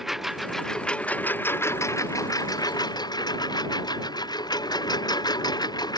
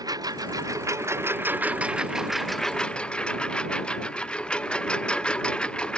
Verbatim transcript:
(no speech)